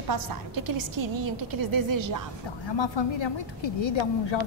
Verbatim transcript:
passaram? O que, que eles queriam, o que, que eles desejavam? Então, é uma família muito querida, é um jovem